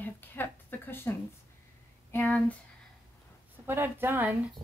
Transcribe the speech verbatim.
I have kept the cushions. And so what I've done